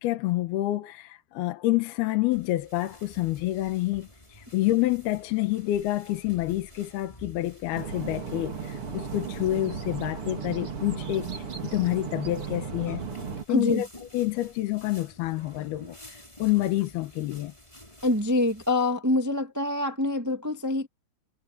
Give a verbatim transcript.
क्या कहूँ वो अ, इंसानी जज़्बात को समझेगा नहीं, ह्यूमन टच नहीं देगा किसी मरीज़ के साथ कि बड़े प्यार से बैठे, उसको छुए, उससे बातें करे, पूछे कि तुम्हारी तबीयत कैसी है? तो मुझे जी। लगता है कि इन सब चीज़ों का नुकसान होगा लोगों उन मरीज़ों के लिए। अ, जी। अ, मुझे लगता है आपने बिल्कुल सही